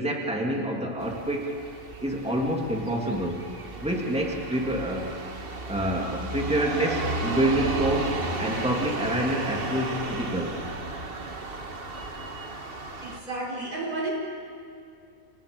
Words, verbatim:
exact timing of the earthquake is almost impossible, which makes prepare, uh, uh, preparedness, building codes, and public awareness absolutely critical. Exactly, and when it